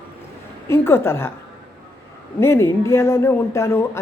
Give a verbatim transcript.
ఇంకో తరహా, నేను ఇండియాలోనే ఉంటాను